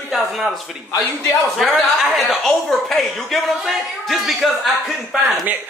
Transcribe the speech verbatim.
three thousand dollars for these. Are you there? I was right there. I had to overpay. You get what I'm saying? Just because I couldn't find them.